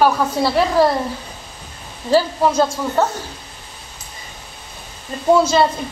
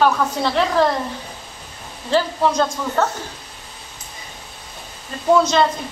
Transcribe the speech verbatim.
خاصنا غير غير البونجات في الدار، البونجات